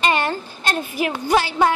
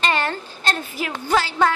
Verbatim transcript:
And, and if you like my